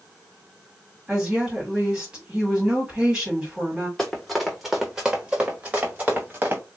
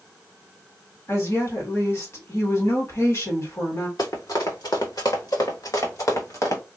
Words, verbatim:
As yet, at least, he was no patient for ma-